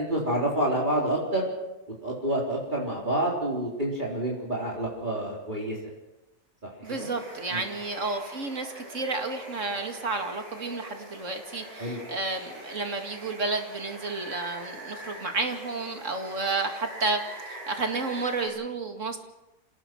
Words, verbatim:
أنتم تتعرّفوا على بعض أكتر وتقضّوا وقت أكتر مع بعض وتنشأ ما بينكم بقى علاقة كويسة، صح كده؟ بالضبط، إمم، يعني آه، في ناس كتيرة أوي إحنا لسه على علاقة بيهم لحد دلوقتي، حلو، آمم، لمّا بييجوا البلد بننزل آه، نخرج معاهم أو آه، حتى أخدناهم مرّة يزوروا مصر.